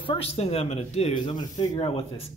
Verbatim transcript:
First thing that I'm going to do is I'm going to figure out what this